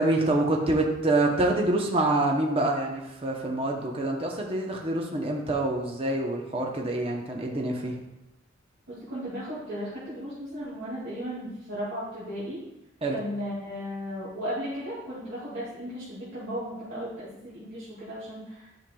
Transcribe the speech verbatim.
جميل. طب وكنت بت... بتاخدي دروس مع مين بقى يعني في في المواد وكده؟ انت اصلا ابتديتي تاخدي دروس من امتى وازاي والحوار كده ايه يعني؟ كان ايه الدنيا فيه؟ بصي، كنت باخد خدت دروس مثلا وانا تقريبا في رابعه ابتدائي. حلو. كان آه، وقبل كده كنت باخد درس انجليش في البيت، كان بابا مهتم قوي بتاسيس الانجليش وكده عشان